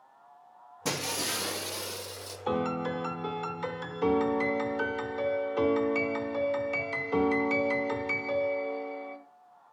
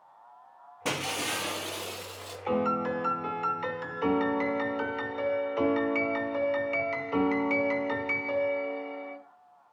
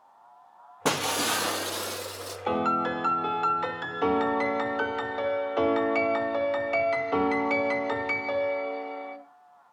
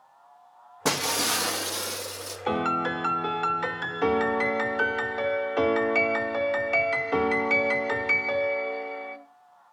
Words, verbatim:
(no speech)